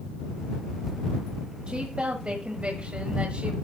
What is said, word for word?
She felt a conviction that she